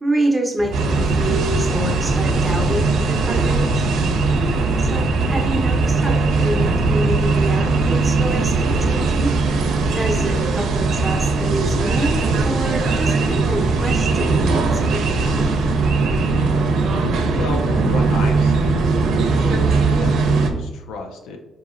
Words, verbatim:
readers might be confused or start doubting the coverage. So, have you noticed how quickly your community reacts when stories get attention? Does it help them trust the newsroom, or does it make them question what's going on? What I see is trust. It